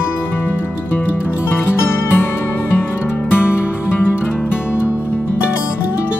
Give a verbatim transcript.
(no speech)